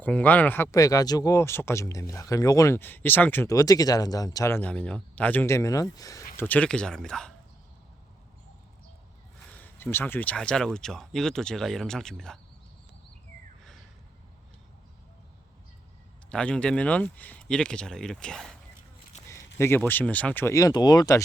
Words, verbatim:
공간을 확보해 가지고 솎아주면 됩니다. 그럼 요거는 이 상추는 또 어떻게 자란다, 자라냐면요, 나중 되면은 또 저렇게 자랍니다. 지금 상추가 잘 자라고 있죠. 이것도 제가 여름 상추입니다. 나중 되면은 이렇게 자라요. 이렇게 여기 보시면 상추가, 이건 또 오월달